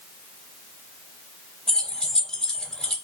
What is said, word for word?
(no speech)